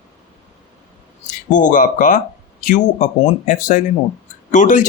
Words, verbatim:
वो होगा आपका Q upon F साइलेन not. Total